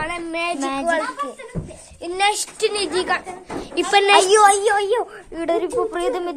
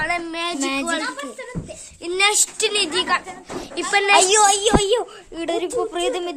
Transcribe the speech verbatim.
next നിധി ഇപ്പൊ അയ്യോ അയ്യോ അയ്യോ ഇവിടെ ഒരു